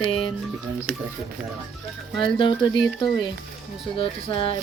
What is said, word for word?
Mahal daw to dito eh. Gusto daw to sa